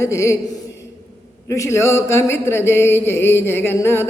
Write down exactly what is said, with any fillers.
जय ऋषिलोकमित्र जय जय जगन्नाथ